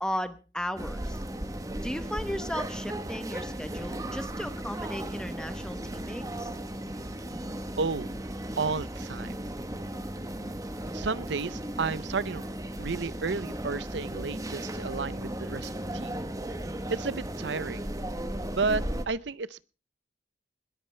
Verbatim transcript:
odd hours. Do you find yourself shifting your schedule just to accommodate international teammates? Oh, all the time. Some days I'm starting really early or staying late just to align with the rest of the team. It's a bit tiring, but I think it's